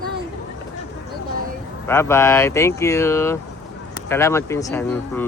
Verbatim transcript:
Bye-bye. Thank you. Salamat, pinsan. Hmm.